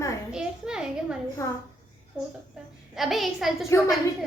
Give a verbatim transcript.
Eighth में है क्या हमारे? हाँ हो सकता है। अबे एक साल तो क्यों